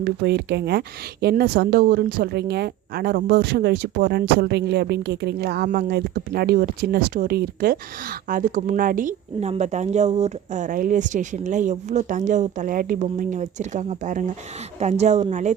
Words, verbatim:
கிளம்பி போயிருக்கேங்க. என்ன சொந்த ஊருன்னு சொல்கிறீங்க, ஆனால் ரொம்ப வருஷம் கழித்து போகிறேன்னு சொல்கிறீங்களே அப்படின்னு கேட்குறீங்களா? ஆமாங்க, இதுக்கு பின்னாடி ஒரு சின்ன ஸ்டோரி இருக்குது. அதுக்கு முன்னாடி நம்ம தஞ்சாவூர் ரயில்வே ஸ்டேஷனில் எவ்வளோ தஞ்சாவூர் தலையாட்டி பொம்மைங்க வச்சுருக்காங்க பாருங்கள். தஞ்சாவூர்னாலே